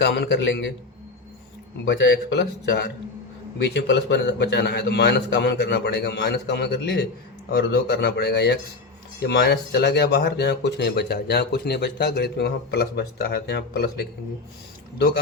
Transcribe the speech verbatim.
Common कर लेंगे, बचा एक्स प्लस चार, बीच में प्लस बचाना है तो माइनस कॉमन करना पड़ेगा, माइनस कॉमन कर लिए और दो करना पड़ेगा एक्स, ये माइनस चला गया बाहर तो यहाँ कुछ नहीं बचा, जहाँ कुछ नहीं बचता गणित में वहाँ प्लस बचता है तो यहाँ प्लस लिखेंगे। दो